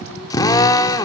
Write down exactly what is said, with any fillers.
(no speech)